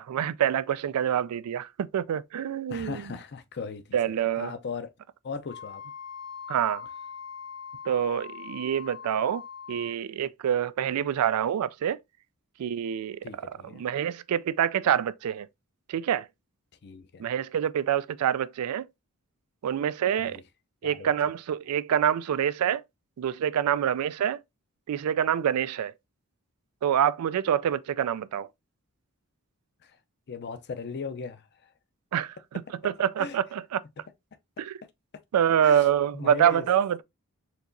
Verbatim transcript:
मैं पहला क्वेश्चन का जवाब दे दिया। कोई नहीं, चलो। चलो आप और और पूछो आप। हाँ, तो ये बताओ कि एक पहेली बुझा रहा हूँ आपसे कि ठीक है ठीक अ, है महेश के पिता के चार बच्चे हैं। ठीक है। ठीक है। महेश के जो पिता है उसके चार बच्चे हैं। उनमें से जी। चार एक का नाम बच्चे। सु, एक का नाम सुरेश है, दूसरे का नाम रमेश है, तीसरे का नाम गणेश है। तो आप मुझे चौथे बच्चे का नाम बताओ। ये बहुत सरल हो गया। अ, बता महेश। बताओ बता,